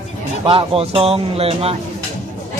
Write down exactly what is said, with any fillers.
Pak nol lima.